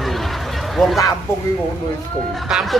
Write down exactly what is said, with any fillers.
Wong kampung iki ngono iku. Kampung